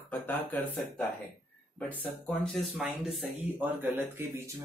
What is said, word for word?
पता कर सकता है, बट सबकॉन्शियस माइंड सही और गलत के बीच में